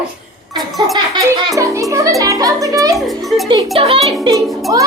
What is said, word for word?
TikTok এখানে লেখা আছে গাইস টিকটক আইডি